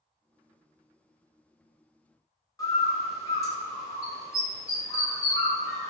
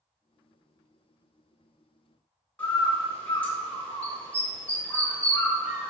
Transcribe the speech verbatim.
(no speech)